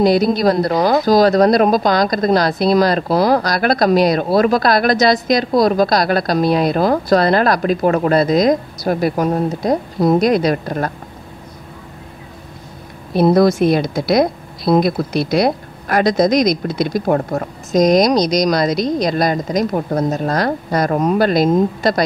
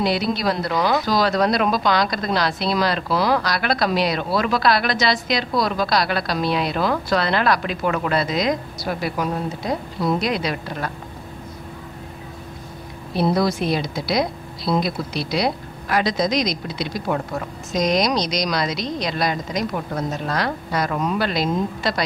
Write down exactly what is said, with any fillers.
நெருங்கி வந்துடும். ஸோ அது வந்து ரொம்ப பார்க்கறதுக்கு நான் அசிங்கமாக இருக்கும். அகல கம்மியாயிரும். ஒரு பக்கம் அகல ஜாஸ்தியாக இருக்கும், ஒரு பக்கம் அகல கம்மியாயிரும். ஸோ அதனால் அப்படி போடக்கூடாது. ஸோ இப்படி கொண்டு வந்துட்டு இங்கே இதை விட்டுடலாம். இந்த ஊசி எடுத்துட்டு இங்கே குத்திட்டு அடுத்தது இதை இப்படி திருப்பி போட போகிறோம். சேம் இதே மாதிரி எல்லா இடத்துலையும் போட்டு வந்துடலாம். நான் ரொம்ப லென்த்தாக